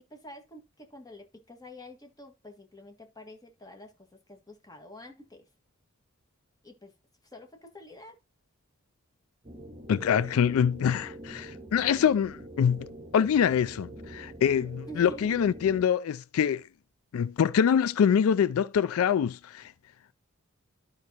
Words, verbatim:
Pues sabes con- que cuando le picas ahí al YouTube, pues simplemente aparece todas las cosas que has buscado antes. Y pues solo fue casualidad. Ah, cl- No, eso, mm, olvida eso. Eh, lo que yo no entiendo es que, mm, ¿por qué no hablas conmigo de Doctor House?